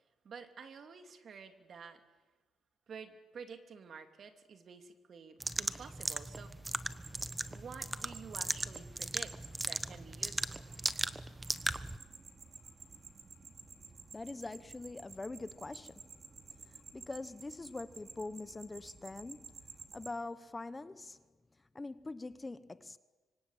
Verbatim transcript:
But I always heard that pre- predicting markets is basically impossible. So, what do you actually predict that can be useful? That is actually a very good question because this is where people misunderstand about finance. I mean, predicting